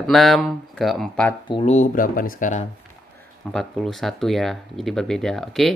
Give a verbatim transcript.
enam ke empat puluh berapa nih sekarang? empat puluh satu ya. Jadi berbeda. Oke.